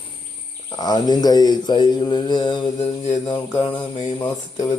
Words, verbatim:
ആദ്യം കൈ കൈകളിൽ അവതരണം ചെയ്യുന്നവർക്കാണ് മെയ് മാസത്തെ